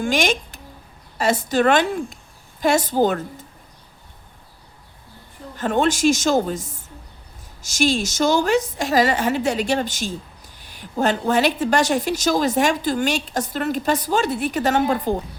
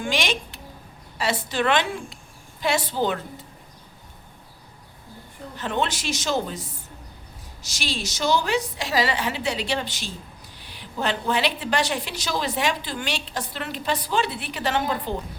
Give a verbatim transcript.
make a strong password. هنقول she shows she shows احنا هنبدأ الإجابة بشي وهن... وهنكتب بقى. شايفين shows how to make a strong password دي كده نمبر فور.